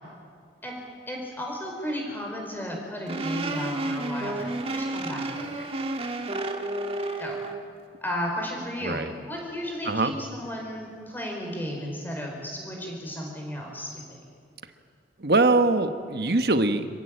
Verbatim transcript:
And it's also pretty common to put a game down for a while and just come back later. So, uh, question for you. Right. What usually Uh huh. keeps someone playing a game instead of switching to something else, you think? Well, usually